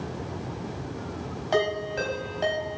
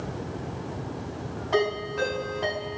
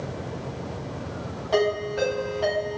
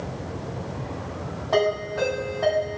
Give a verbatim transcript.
(no speech)